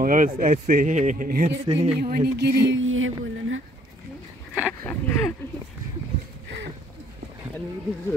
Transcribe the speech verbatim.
बस ऐसे ऐसे नहीं गिरी हुई है बोलो ना।